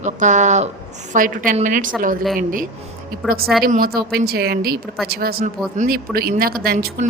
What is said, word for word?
ఒక five to ten minutes అలా వదిలేయండి. ఇప్పుడు ఒకసారి మూత ఓపెన్ చేయండి. ఇప్పుడు పచ్చివాసన పోతుంది. ఇప్పుడు ఇందాక దంచుకున్న